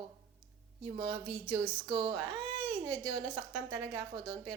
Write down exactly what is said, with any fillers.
yung mga videos ko. Ay, medyo nasaktan talaga ako doon. Pero